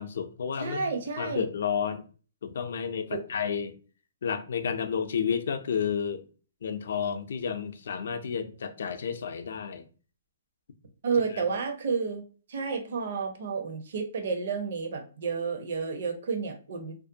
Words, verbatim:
ความสุขเพราะว่าใช่ใช่ความเดือดร้อนถูกต้องไหมในปัจจัยหลักในการดำรงชีวิตก็คือเงินทองที่จะสามารถที่จะจับจ่ายใช้สอยได้เออแต่ว่าคือใช่พอพออุ่นคิดประเด็นเรื่องนี้แบบเยอะเยอะเยอะขึ้นเนี่ยอุ่น